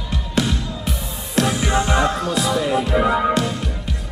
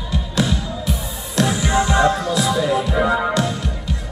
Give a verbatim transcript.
atmosferico.